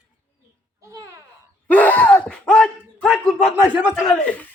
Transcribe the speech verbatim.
high high কোন বদমাইশের বাচ্চা রে